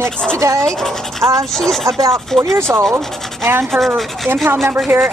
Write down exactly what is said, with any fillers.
Today, uh, she's about four years old, and her impound number here